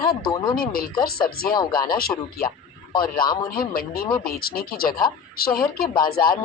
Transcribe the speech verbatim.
दोनों ने मिलकर सब्जियां उगाना शुरू किया और राम उन्हें मंडी में बेचने की जगह शहर के बाजार में